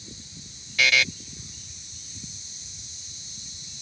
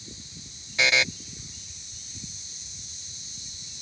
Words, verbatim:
(no speech)